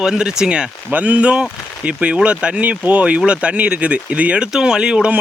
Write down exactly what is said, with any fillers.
வந்துருச்சுங்க. வந்தும் இப்போ இவ்வளோ தண்ணி போ இவ்வளோ தண்ணி இருக்குது. இது எடுத்தும் வழி விட